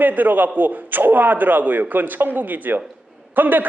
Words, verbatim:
들어갖고 좋아하더라고요. 그건 천국이죠. 근데